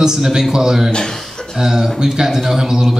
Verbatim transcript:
Listen to Ben Kweller, and uh, we've gotten to know him a little bit.